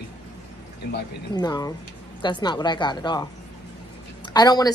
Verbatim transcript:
in my opinion. No, that's not what I got at all. I don't want to